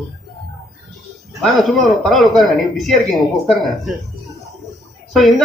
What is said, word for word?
வாங்க சும்மா பரவாயில்ல உட்காருங்க, நீங்க பிஸியா இருக்கீங்க, உட்காருங்க. ஸோ இந்த